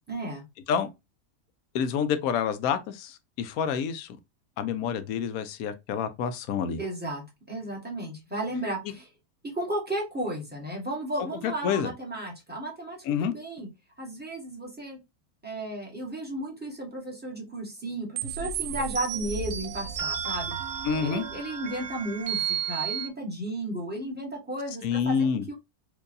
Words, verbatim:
É. Então, eles vão decorar as datas e fora isso, a memória deles vai ser aquela atuação ali. Exato, exatamente, vai lembrar. E E com qualquer coisa, né, vamos vo com vamos qualquer falar uma coisa. matemática, a matemática Uhum. também, às vezes você, eh, eu vejo muito isso em professor de cursinho, professor, assim, engajado mesmo em passar, sabe. Ele Uhum. ele inventa música, ele inventa jingle, ele inventa coisas pra fazer com Sim. que o